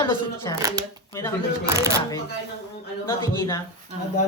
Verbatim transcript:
Lusot siya. May nakalimutan sa akin. Dati Gina.